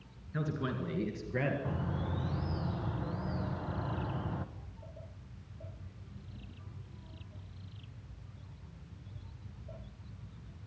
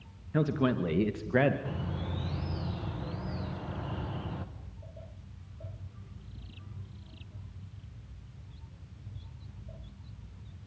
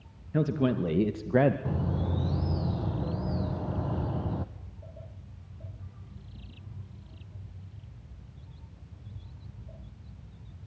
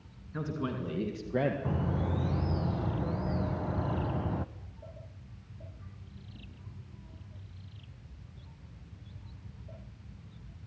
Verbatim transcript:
Consequently, it's grad...